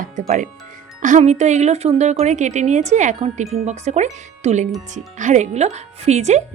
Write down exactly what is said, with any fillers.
রাখতে পারেন। আমি তো এগুলো সুন্দর করে কেটে নিয়েছি, এখন টিফিন বক্সে করে তুলে নিচ্ছি আর এগুলো ফ্রিজে